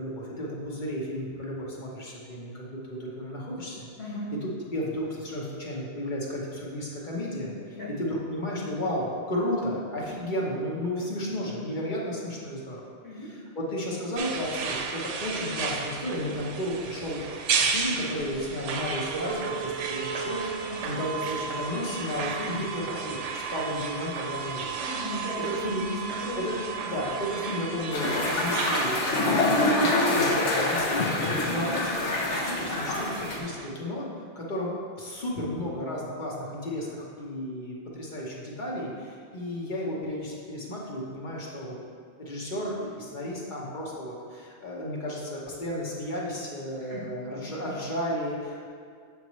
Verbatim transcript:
любовь. И ты вот пузыре фильм про любовь смотришь все время, как будто в другом находишься, uh-huh. и тут тебе вдруг совершенно случайно появляется какая-то сюрреалистская комедия, yeah. и ты вдруг понимаешь, что вау, круто, офигенно, ну, ну смешно же, невероятно смешно и здорово. Uh-huh. Вот ты еще сказал, да, что это очень классная история, мне на голову пришел фильм, который снял Мария Сурайская, когда он достаточно давно снял фильм «Дикая кошка» с Павлом Зимой. Супер много разных классных, интересных и потрясающих деталей, и я его периодически пересматриваю и понимаю, что режиссер и сценарист там просто, вот, мне кажется, постоянно смеялись, ржали,